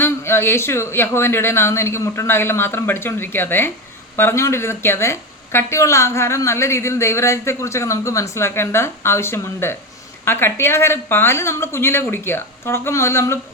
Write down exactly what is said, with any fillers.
യേശു യഹോവൻ്റെ ഇടയനാകുന്ന എനിക്ക് മുട്ടുണ്ടാകില്ല മാത്രം പഠിച്ചുകൊണ്ടിരിക്കാതെ പറഞ്ഞുകൊണ്ടിരിക്കാതെ കട്ടിയുള്ള ആഹാരം നല്ല രീതിയിൽ ദൈവരാജ്യത്തെക്കുറിച്ചൊക്കെ നമുക്ക് മനസ്സിലാക്കേണ്ട ആവശ്യമുണ്ട്. ആ കട്ടിയാഹാരം പാല് നമ്മൾ കുഞ്ഞിലെ കുടിക്കുക, തുടക്കം മുതൽ നമ്മൾ